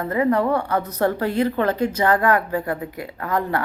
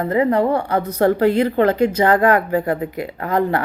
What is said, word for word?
ಅಂದರೆ ನಾವು ಅದು ಸ್ವಲ್ಪ ಹೀರ್ಕೊಳ್ಳೋಕ್ಕೆ ಜಾಗ ಆಗಬೇಕು ಅದಕ್ಕೆ ಹಾಲನ್ನ